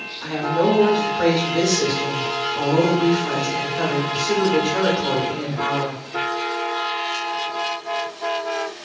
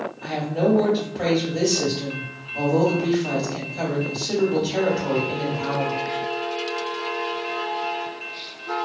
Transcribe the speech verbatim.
I have no words of praise for this system, although the reflex can cover considerable territory in an hour.